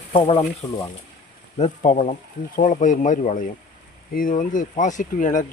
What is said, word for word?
பவளம்னு சொல்லுவாங்க. நெற்பவளம் சோளப்பயிர் மாதிரி விளையும். இது வந்து பாசிட்டிவ் எனர்ஜி